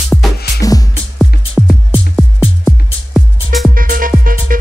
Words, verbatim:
(no speech)